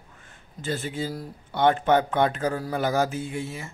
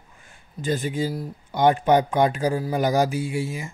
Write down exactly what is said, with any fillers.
जैसे कि आठ पाइप काट कर उनमें लगा दी गई हैं।